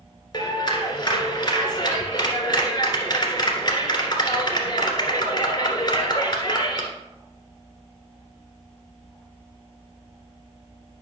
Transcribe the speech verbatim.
(no speech)